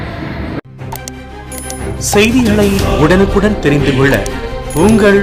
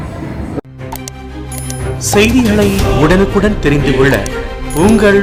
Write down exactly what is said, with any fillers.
செய்திகளை உடனுக்குடன் தெரிந்து கொள்ள உங்கள்